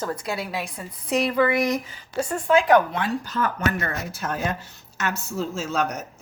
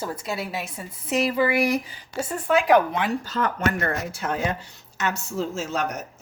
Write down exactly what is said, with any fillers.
So it's getting nice and savory. This is like a one pot wonder, I tell you. Absolutely love it.